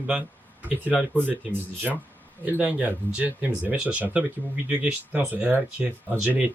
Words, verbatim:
Ben etil alkolle temizleyeceğim. Elden geldiğince temizlemeye çalışacağım. Tabii ki bu video geçtikten sonra eğer ki acele